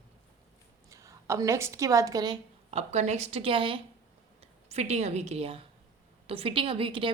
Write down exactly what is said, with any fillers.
अब नेक्स्ट की बात करें, आपका नेक्स्ट क्या है, फिटिंग अभिक्रिया। तो फिटिंग अभिक्रिया